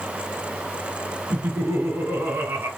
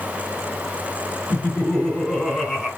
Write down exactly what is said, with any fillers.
Ha ha ha ha!